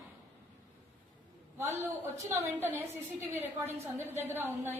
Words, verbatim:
వాళ్ళు వచ్చిన వెంటనే సీసీటీవీ రికార్డింగ్స్ అందరి దగ్గర ఉన్నాయి.